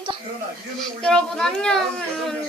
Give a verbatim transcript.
여러분 안녕.